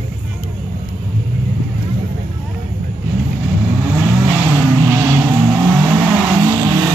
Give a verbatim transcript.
(no speech)